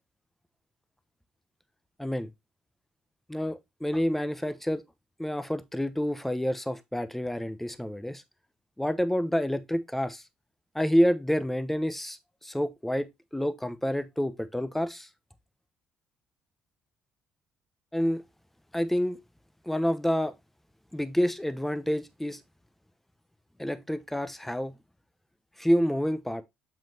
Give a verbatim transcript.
I mean, now many manufacturers may offer three to five years of battery warranties nowadays. What about the electric cars? I hear their maintenance is so quite low compared to petrol cars. And I think one of the biggest advantage is electric cars have few moving parts.